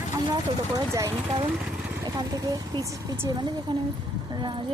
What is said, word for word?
আমরা টোটো করে যাইনি, কারণ এখান থেকে পিছিয়ে পিছিয়ে মানে যেখানে